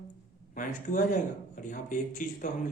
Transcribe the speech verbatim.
minus two आ जाएगा और यहाँ पे एक चीज तो हम